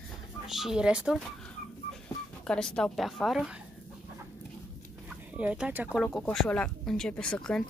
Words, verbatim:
și restul care stau pe afară. Ia uitați, acolo cocoșul ăla începe să cânte.